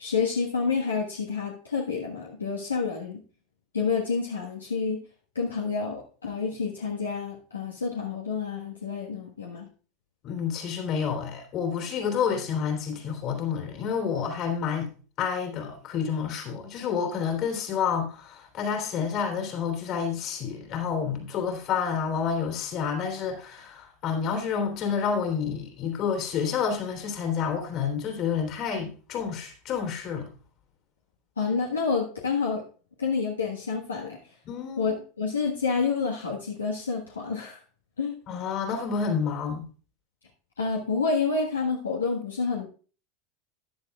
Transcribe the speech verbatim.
学习方面还有其他特别的吗？比如校园有没有经常去跟朋友呃一起参加呃社团活动啊之类的那种有吗？嗯，其实没有哎，我不是一个特别喜欢集体活动的人，因为我还蛮 i 的，可以这么说。就是我可能更希望大家闲下来的时候聚在一起，然后我们做个饭啊，玩玩游戏啊。但是啊，你要是让真的让我以一个学校的身份去参加，我可能就觉得有点太重视正式了。啊，那那我刚好跟你有点相反嘞，我嗯，我是加入了好几个社团。啊，那会不会很忙？呃，不会，因为他们活动不是很